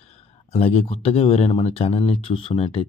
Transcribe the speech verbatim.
అలాగే కొత్తగా ఎవరైనా మన ఛానల్ని చూస్తున్నట్టయితే